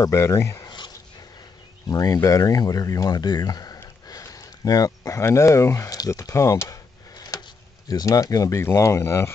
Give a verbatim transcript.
battery, marine battery, whatever you want to do. Now, I know that the pump is not going to be long enough